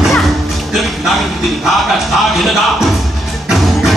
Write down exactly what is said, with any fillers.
Good, not in the Taka, Taka,